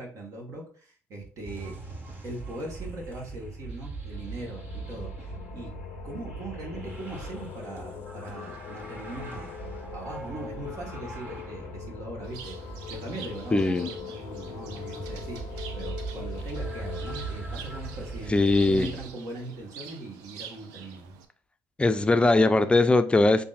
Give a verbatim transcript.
en Ladbrokes, este, el poder siempre te va a seducir, ¿no? El dinero y todo. Y cómo, cómo realmente cómo hacemos para, para mantenernos abajo, ¿no? Es muy fácil decir, este, decirlo ahora, ¿viste? Yo también digo, ¿no? Sí. No, no, no sé decir, pero cuando lo tengas que hacer, ¿no? Eh, pasa con los presidentes, Sí, entran con buenas intenciones y, y mira cómo terminan. es verdad, y aparte de eso, te voy a,